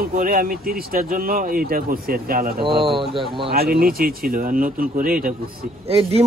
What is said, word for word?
করে আমি তিরিশটার জন্য এইটা করছি আর কি আলাদা। আগে নিচেই ছিল আর নতুন করে এটা করছি। এই ডিম